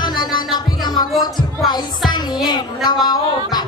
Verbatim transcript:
Na napiga magoti kwa hisani yenu na waomba